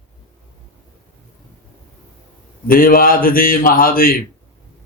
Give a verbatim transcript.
देवाधिदेव महादेव